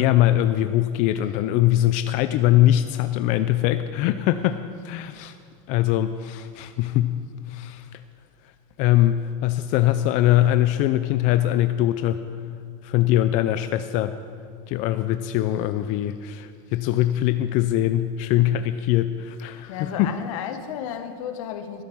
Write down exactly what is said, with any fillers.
er mal irgendwie hochgeht und dann irgendwie so einen Streit über nichts hat im Endeffekt. Also, ähm, was ist denn, hast du eine, eine schöne Kindheitsanekdote von dir und deiner Schwester, die eure Beziehung irgendwie jetzt so rückblickend gesehen, schön karikiert? Ja, so eine einzelne Anekdote habe ich nicht